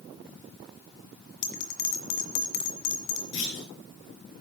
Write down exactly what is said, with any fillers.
(no speech)